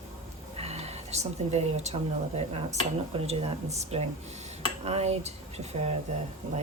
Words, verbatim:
There's something very autumnal about that, so I'm not going to do that in spring. I'd prefer the light